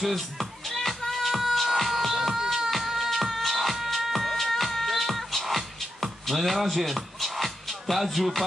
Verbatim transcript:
Just no i na razie Tadziu